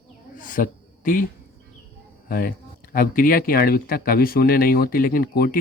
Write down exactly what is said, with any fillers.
शक्ति है। अब क्रिया की आणविकता कभी शून्य नहीं होती, लेकिन कोटि